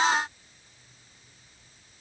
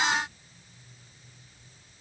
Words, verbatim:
(no speech)